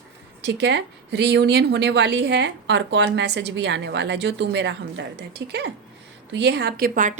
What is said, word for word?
ठीक है, रीयूनियन होने वाली है और कॉल मैसेज भी आने वाला है, जो तू मेरा हमदर्द है। ठीक है, तो ये है आपके पार्ट